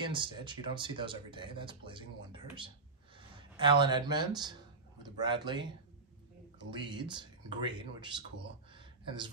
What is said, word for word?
pin stitch. You don't see those every day. That's Blazing Wonders. Alan Edmonds with the Bradley leads in green, which is cool. And this